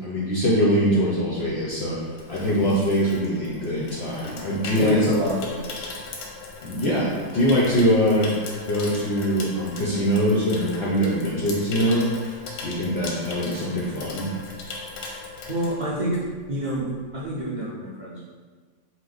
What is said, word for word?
I mean, you said you're leaning towards Las Vegas, so I think Las Vegas would be a good time. Do you like to, yeah. Do you like to uh, go to um, casinos, or have you ever been to a casino? Do you think that that would be something fun? Well, I think, you know, I think doing that